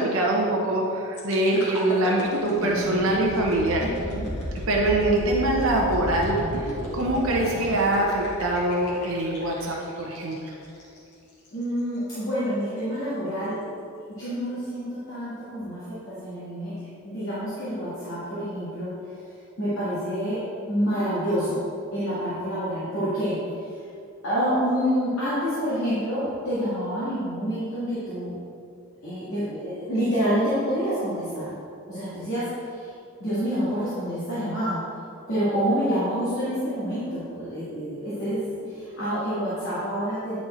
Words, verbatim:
un poco del ámbito personal y familiar, pero en el tema laboral, ¿cómo crees que ha afectado el WhatsApp, por ejemplo? Mm, bueno, en el tema laboral, yo no lo siento tanto como una afectación. A mí me digamos que el WhatsApp, por ejemplo, me parece maravilloso en la parte laboral. ¿Por qué? Ah, mm, antes, por ejemplo, te llamaban en un momento en que tú eh, de- eh, literalmente no podías contestar. O sea, tú decías, Dios mío, no puedo responder esta llamada, pero ¿cómo me llama justo en este momento? Eh, eh, Este es, ah, el WhatsApp ahora te,